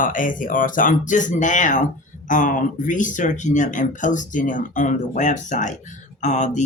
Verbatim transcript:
uh, as they are. So I'm just now um, researching them and posting them on the website. Uh, the